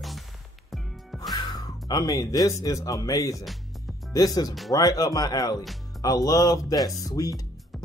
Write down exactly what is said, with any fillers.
I mean, this is amazing. This is right up my alley. I love that sweet